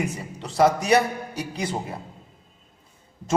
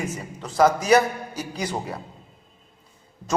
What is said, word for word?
से, तो सात दिया इक्कीस हो गया।